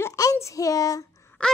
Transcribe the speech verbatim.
ends here.